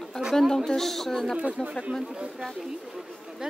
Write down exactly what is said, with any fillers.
Będą też na pewno fragmenty tej traki.